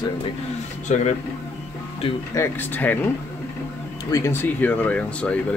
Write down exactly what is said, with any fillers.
certainly. So I'm going to do X ten. We can see here on the right hand side that